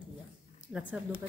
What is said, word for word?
Lazzardo